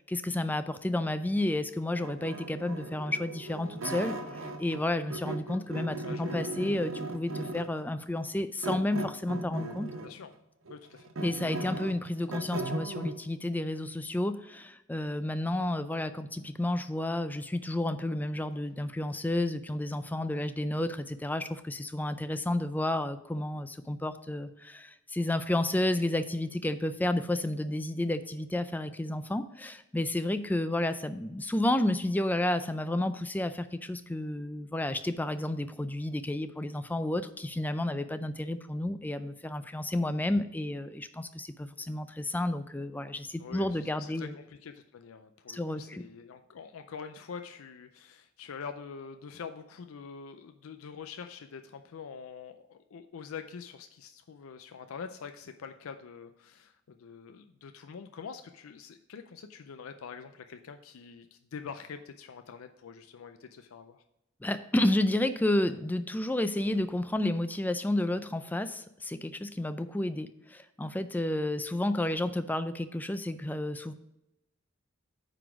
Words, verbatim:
qu'est-ce que ça m'a apporté dans ma vie et est-ce que moi j'aurais pas été capable de faire un choix différent toute seule? Et voilà, je me suis rendu compte que même à trente ans passés, heu, tu pouvais te faire, heu, influencer sans même forcément t'en rendre compte. Bien sûr, oui, tout à fait. Et ça a été un peu une prise de conscience, tu vois, sur l'utilité des réseaux sociaux. Heu, maintenant, heu, voilà, quand typiquement je vois je suis toujours un peu le même genre de d'influenceuses qui ont des enfants de l'âge des nôtres et cetera. Je trouve que c'est souvent intéressant de voir, heu, comment, heu, se comportent, heu, ces influenceuses, les activités qu'elles peuvent faire. Des fois, ça me donne des idées d'activités à faire avec les enfants. Mais c'est vrai que voilà, ça m souvent je me suis dit: «Oh là là, ça m'a vraiment poussée à faire quelque chose que» voilà, acheter par exemple des produits, des cahiers pour les enfants ou autres, qui finalement n'avaient pas d'intérêt pour nous et à me faire influencer moi-même et heu et je pense que c'est pas forcément très sain donc heu, voilà, j'essaie Oui, toujours de c'est c'est garder, très heu, compliqué de toute manière, hein, pour le ce coup, recul. c'est enco encore une fois, tu tu as l'air de de faire beaucoup de de de recherches et d'être un peu en au aux aguets sur ce qui se trouve, heu, sur internet. C'est vrai que c'est pas le cas de de de tout le monde. Comment est-ce que tu c'est quel conseil tu donnerais, par exemple, à quelqu'un qui qui débarquerait peut-être sur internet pour justement éviter de se faire avoir? Bah, je dirais que de toujours essayer de comprendre les motivations de l'autre en face, c'est quelque chose qui m'a beaucoup aidée. En fait, heu, souvent quand les gens te parlent de quelque chose, c'est que, heu, sou